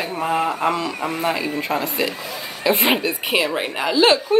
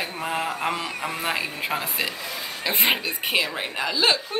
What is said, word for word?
Like my, I'm, I'm not even trying to sit in front of this camera right now. Look, who's